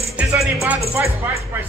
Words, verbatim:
Desanimado, faz parte, parceiro.